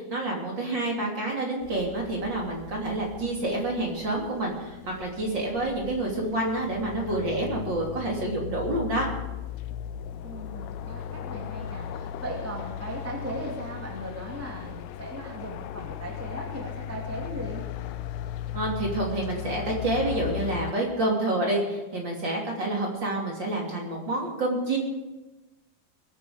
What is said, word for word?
nó là mua tới hai ba cái nó đính kèm á, thì bắt đầu mình có thể là chia sẻ với hàng xóm của mình hoặc là chia sẻ với những cái người xung quanh á, để mà nó vừa rẻ mà vừa có thể sử dụng đủ luôn đó. Vậy còn cái tái chế thì sao? Bạn vừa nói là sẽ là dùng thực phẩm tái chế thì bạn sẽ tái chế cái gì? À, thì thường thì mình sẽ tái chế, ví dụ như là với cơm thừa đi thì mình sẽ có thể là hôm sau mình sẽ làm thành một món cơm chiên.